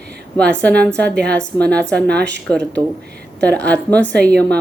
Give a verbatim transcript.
वासनांचा ध्यास मनाचा नाश करतो, तर आत्मसंयमा